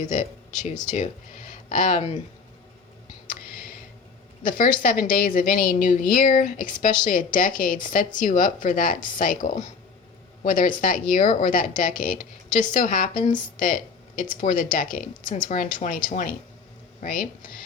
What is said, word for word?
that choose to. Um, the first seven days of any new year, especially a decade, sets you up for that cycle, whether it's that year or that decade. Just so happens that it's for the decade, since we're in twenty twenty, right?